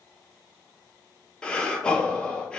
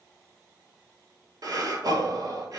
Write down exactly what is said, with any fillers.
(no speech)